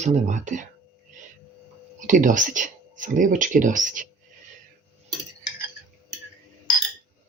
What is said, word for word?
заливати. От і досить. Сливочки досить.